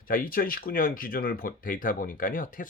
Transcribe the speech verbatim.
자, 이천십구 년 기준을 보, 데이터 보니까요. 테슬라